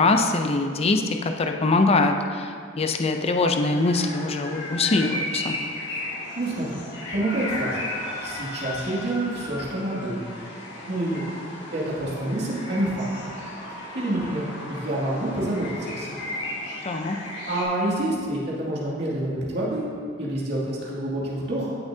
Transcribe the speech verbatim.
фраз или действий, которые помогают, если тревожные мысли уже у- усиливаются? Ну смотри, помогает фраза «Сейчас я делаю все, что могу». Ну или «Это просто мысль, а не факт». Или, например, «Я могу позаботиться о себе». Так. А из действий это можно медленно выпить воды или сделать несколько глубоких вдохов,